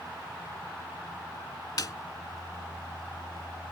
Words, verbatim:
(no speech)